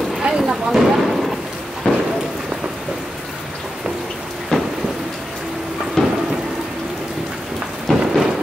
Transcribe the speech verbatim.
Ay, nakawala.